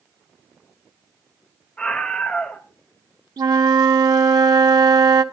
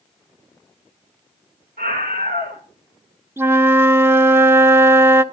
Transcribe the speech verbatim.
(no speech)